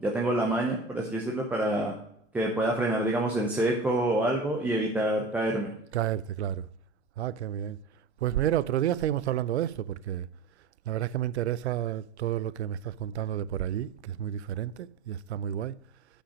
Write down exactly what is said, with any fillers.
ya tengo la maña, por así decirlo, para que pueda frenar, digamos, en seco o algo y evitar caerme. Caerte, claro. Ah, qué bien. Pues mira, otro día seguimos hablando de esto, porque la verdad es que me interesa todo lo que me estás contando de por allí, que es muy diferente y está muy guay.